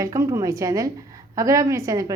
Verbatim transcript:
Welcome to my channel. अगर आप मेरे चैनल पर